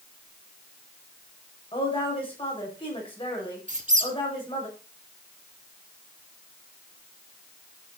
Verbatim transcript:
O thou his father, Felix verily, O thou his mother.